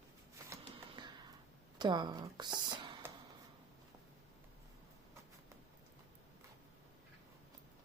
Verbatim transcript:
Такс.